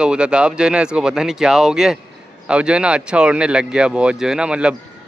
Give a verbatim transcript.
होता था, अब जो है ना इसको पता नहीं क्या हो गया, अब जो है ना अच्छा उड़ने लग गया बहुत, जो है ना मतलब